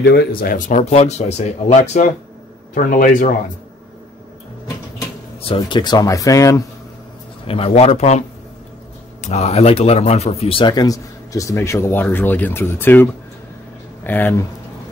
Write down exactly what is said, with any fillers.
do it is I have smart plugs, so I say, Alexa, turn the laser on. So it kicks on my fan and my water pump. Uh, I like to let them run for a few seconds just to make sure the water is really getting through the tube. And